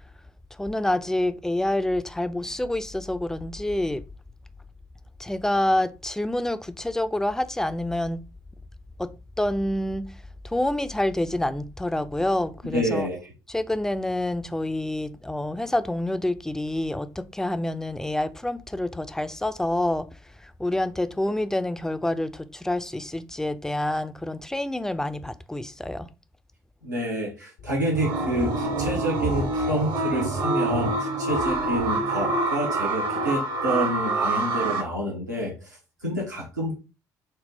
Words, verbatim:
저는 아직 에이아이를 잘 못 쓰고 있어서 그런지 제가 질문을 구체적으로 하지 않으면 어떤 도움이 잘 되진 않더라고요. 그래서 네. 최근에는 저희 어, 회사 동료들끼리 어떻게 하면은 에이아이 프롬프트를 더 잘 써서 우리한테 도움이 되는 결과를 도출할 수 있을지에 대한 그런 트레이닝을 많이 받고 있어요. 네, 당연히 그 구체적인 프롬프트를 쓰면 구체적인 답과 제가 기대했던 방향대로 나오는데, 근데 가끔